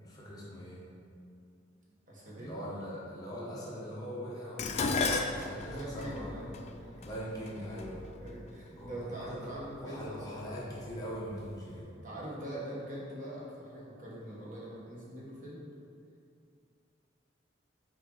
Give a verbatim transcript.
مش فاكر اسمه ايه. اسكندريه اللي هو اللي هو الاسد اللي هو وقع لاين كينج. ايوه انت عارف وحلقات كتير قوي من دول. انت عارف ده ده بجد بقى اكتر حاجه فكرتني والله لما نزل منه فيلم